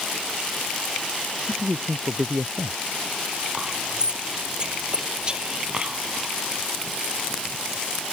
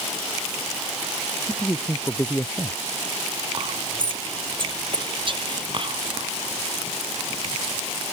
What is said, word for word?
What do you think will be the effect?